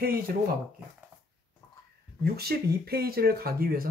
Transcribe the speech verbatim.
페이지로 가볼게요. 육십이 페이지를 가기 위해서는